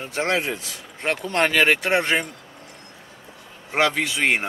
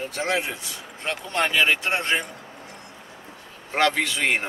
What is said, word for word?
Înțelegeți? Și acum ne retragem la vizuină.